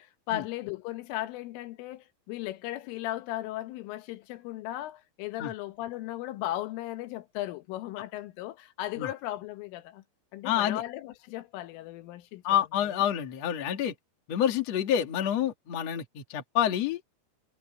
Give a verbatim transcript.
హ్మ్. పర్లేదు. కొన్నిసార్లేంటంటే వీళ్ళెక్కడ ఫీలవుతారో అని విమర్శించకుండా ఆ! ఏదైనా లోపాలున్నా గూడా బావున్నాయనే జెప్తారు అ మొహమాటంతో. అది ఆ! గూడా ప్రాబ్లమే గదా! అంటే ఆ! మన అది వాళ్ళే ఫస్ట్ చెప్పాలి గదా! ఆ! విమర్శించడం అవు అనేది. అవునండి. అవునండి. అంటే విమర్శించడం ఇదే మనం మనకి చెప్పాలి.